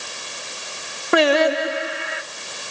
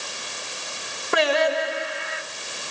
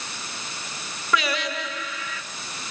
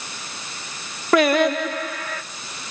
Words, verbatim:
(no speech)